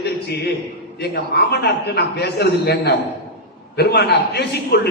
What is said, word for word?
எங்க மாமனாருக்கு நான் பேசுறது இல்லைன்னா பெருமானார் பேசிக்கொள்ளு